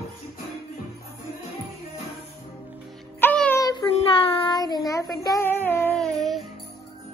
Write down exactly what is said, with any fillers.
Every night and every day.